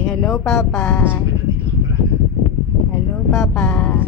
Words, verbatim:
Hello, Papa. Hello, Papa.